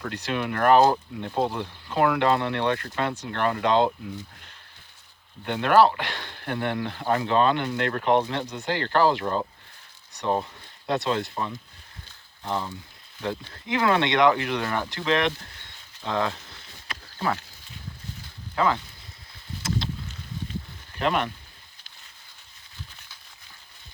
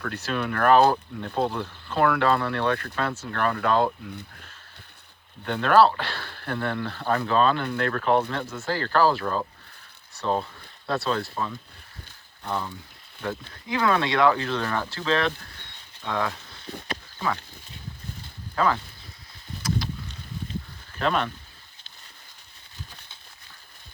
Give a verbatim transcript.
pretty soon they're out, and they pull the corn down on the electric fence and ground it out, and then they're out. And then I'm gone, and the neighbor calls me up and says, hey, your cows are out. So that's always fun. Um, but even when they get out, usually they're not too bad. Uh, come on. Come on. Come on.